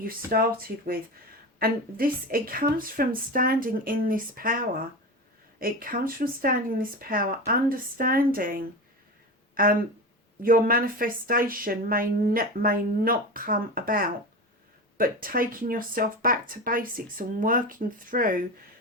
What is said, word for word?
you started with. And this, it comes from standing in this power. It comes from standing in this power, understanding um, your manifestation may, may not come about, but taking yourself back to basics and working through